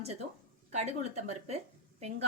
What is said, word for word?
கடுகு உளுத்தம் பருப்பு வெங்காயம்